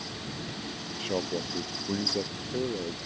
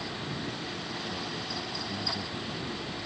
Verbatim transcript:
Geography brings a forward